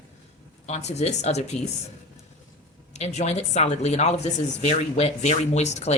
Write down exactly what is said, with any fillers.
onto this other piece and join it solidly. And all of this is very wet, very moist clay.